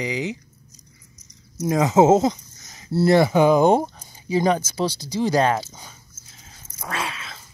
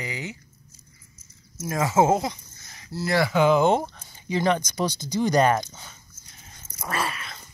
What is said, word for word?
Okay. No. No. You're not supposed to do that.